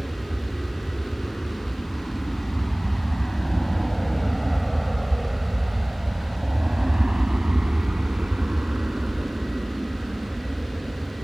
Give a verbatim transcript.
(no speech)